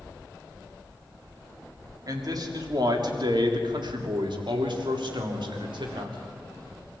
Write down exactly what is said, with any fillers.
And this is why today the country boys always throw stones at a tit hat.